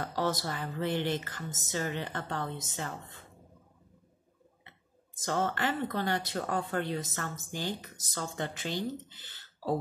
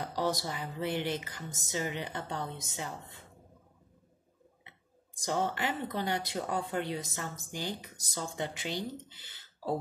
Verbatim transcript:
also I'm really concerned about yourself. So I'm gonna to offer you some snack, soft drink,